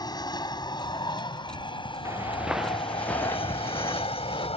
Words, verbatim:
(no speech)